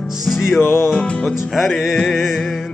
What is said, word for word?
سیاه ترین